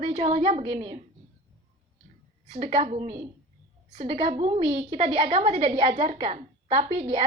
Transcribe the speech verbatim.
Seperti contohnya begini, sedekah bumi. Sedekah bumi kita di agama tidak diajarkan, tapi di